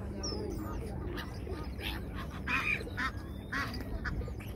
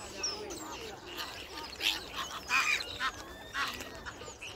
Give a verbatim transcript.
(no speech)